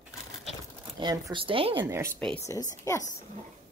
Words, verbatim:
And for staying in their spaces, yes,